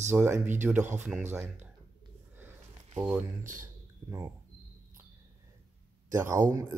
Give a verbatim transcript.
soll ein Video der Hoffnung sein. Und genau. Der Raum